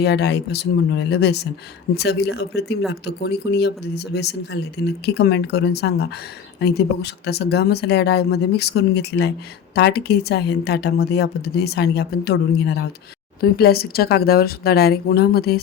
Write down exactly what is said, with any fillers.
या डाळीपासून बनवलेलं बेसन चवीला अप्रतिम लागतं. कोणी कोणी या पद्धतीचं बेसन खाल्लं ते नक्की कमेंट करून सांगा. आणि ते बघू शकता सगळा मसाला या डाळीमध्ये मिक्स करून घेतलेला आहे. ताट घ्यायचं आहे आणि ताटामध्ये या पद्धतीने सांडगे आपण तोडून घेणार आहोत. तुम्ही प्लॅस्टिकच्या कागदावर सुद्धा डायरेक्ट उन्हामध्ये